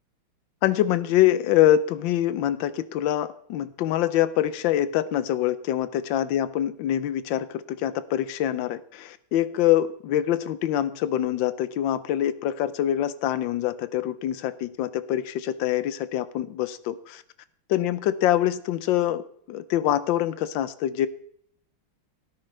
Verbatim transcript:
म्हणजे म्हणजे अ, तुम्ही म्हणता, की तुला मग तुम्हाला ज्या परीक्षा येतात ना जवळ किंवा त्याच्या आधी आपण नेहमी विचार करतो, की आता परीक्षा येणार आहे. एक अ, वेगळंच रुटीन आमचं बनून जातं किंवा आपल्याला एक प्रकारचा वेगळाच ताण येऊन जातं त्या रुटीनसाठी किंवा त्या परीक्षेच्या तयारीसाठी आपण बसतो. तर नेमकं त्यावेळेस तुमचं अ, ते वातावरण कसं असतं जे